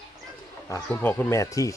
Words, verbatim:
คุณพ่อคุณแม่ที่